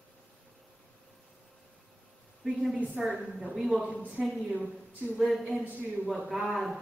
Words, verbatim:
We can be certain that we will continue to live into what God